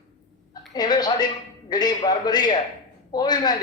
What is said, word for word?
ਇਵੇਂ ਸਾਡੀ ਜਿਹੜੀ ਬਰਬਰੀ ਹੈ ਉਹ ਵੀ ਮੈਂ